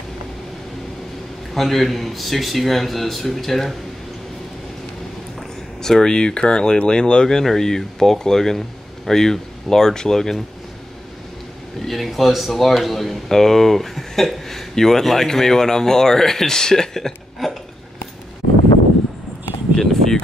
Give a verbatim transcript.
one hundred sixty grams of sweet potato. So are you currently lean Logan or are you bulk Logan? Are you large Logan? You're getting close to large Logan. Oh, you wouldn't like me when I'm large. Getting a few